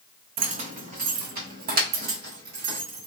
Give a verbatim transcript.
(no speech)